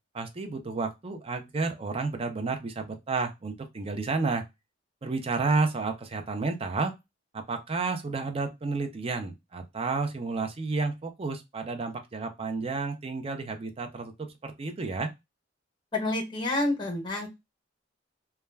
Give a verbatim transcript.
Pasti butuh waktu agar orang benar-benar bisa betah untuk tinggal di sana. Berbicara soal kesehatan mental, apakah sudah ada penelitian atau simulasi yang fokus pada dampak jangka panjang tinggal di habitat tertutup seperti itu ya? Penelitian tentang